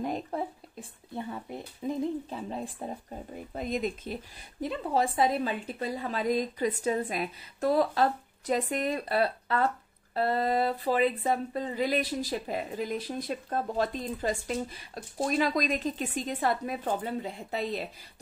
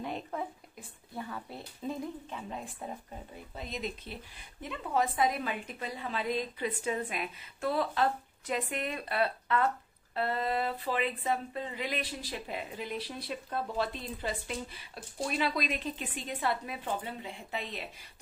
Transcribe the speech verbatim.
ना एक बार इस यहाँ पे, नहीं नहीं कैमरा इस तरफ कर दो एक बार। ये देखिए, ये ना बहुत सारे मल्टीपल हमारे क्रिस्टल्स हैं। तो अब जैसे आप फॉर एग्जाम्पल रिलेशनशिप है, रिलेशनशिप का बहुत ही इंटरेस्टिंग, कोई ना कोई देखिए किसी के साथ में प्रॉब्लम रहता ही है।